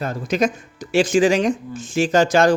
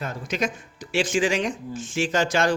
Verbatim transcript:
चार को, ठीक है। तो एक सीधे देंगे, सी का चार